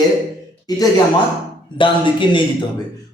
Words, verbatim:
এটাকে আমার ডান দিকে নিয়ে যেতে হবে।